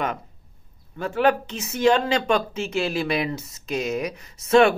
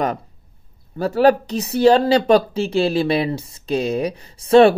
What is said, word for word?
मतलब किसी अन्य पंक्ति के एलिमेंट्स के सहगुणक